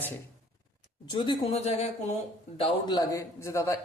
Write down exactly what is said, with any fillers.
আছে। যদি কোনো জায়গায় কোনো ডাউট লাগে যে দাদা